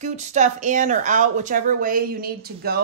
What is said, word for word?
scooch stuff in or out, whichever way you need to go.